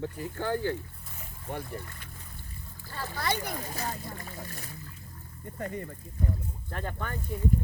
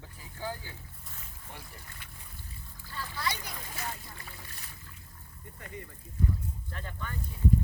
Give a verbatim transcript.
बच्ची खा गई बोल गई हां पाल गई इतना है बच्ची सवाल चाचा पांच छह